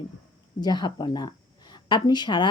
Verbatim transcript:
জাহাপনা। আপনি সারা